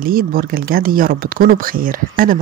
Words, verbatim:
برج الجدي، يا رب تكونوا بخير. أنا